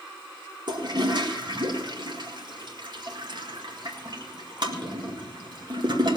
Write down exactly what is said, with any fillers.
(no speech)